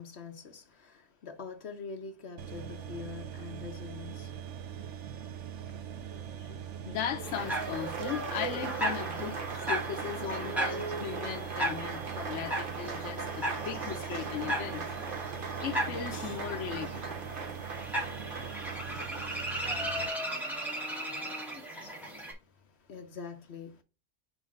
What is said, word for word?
circumstances. The author really captured the fear and resilience. That sounds powerful. I like when a book focuses on the human element rather than just the big historical events. It feels more relatable. Exactly.